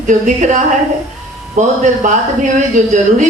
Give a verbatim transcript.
जो दिख रहा है बहुत देर बात भी हुई जो जरूरी